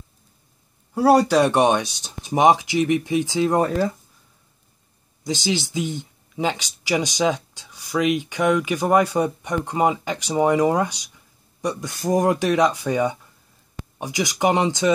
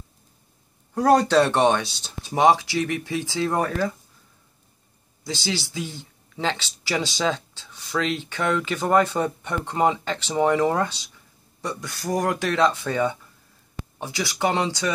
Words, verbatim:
Right there guys, it's Mark G B P T right here. This is the next Genesect free code giveaway for Pokemon X and Y and Oras. But before I do that for you, I've just gone on to